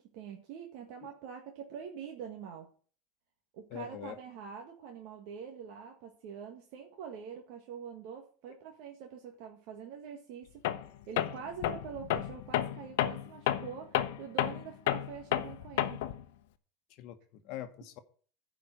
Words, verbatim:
que tem aqui, tem até uma placa que é proibido animal. O cara Aham. tava errado com o animal dele lá, passeando, sem coleira, o cachorro andou, foi pra frente da pessoa que tava fazendo exercício, ele quase atropelou o cachorro, quase caiu, quase se machucou, e o dono ainda ficou, foi achar ruim com ele. Que loucura. É, o pessoal